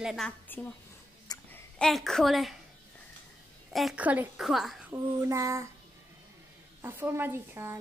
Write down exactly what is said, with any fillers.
Un attimo. Eccole. Eccole qua. Una a forma di cane.